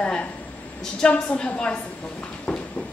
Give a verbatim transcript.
There. She jumps on her bicycle.